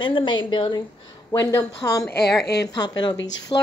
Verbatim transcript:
in the main building, Wyndham Palm Air in Pompano Beach, Florida.